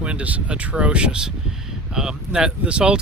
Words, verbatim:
Wind is atrocious. Um, that, this all